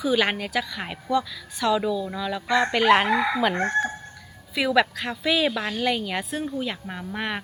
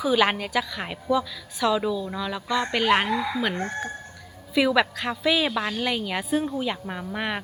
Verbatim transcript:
คือร้านนี้จะขายพวกซอโดเนาะแล้วก็เป็นร้านเหมือนฟิลแบบคาเฟ่บันอะไรเงี้ยซึ่งทูอยากมามาก